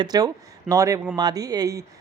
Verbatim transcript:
ক্ষেত্রেও নর এবং মাদি এই